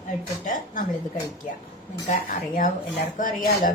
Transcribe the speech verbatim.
ഇട്ടിട്ട് നമ്മളിത് കഴിക്കുക. നിങ്ങൾക്ക് അറിയാം, എല്ലാവർക്കും അറിയാമല്ലോ